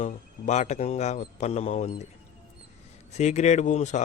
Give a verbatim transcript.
బాటకంగా ఉత్పన్నమవుంది. C grade భూమి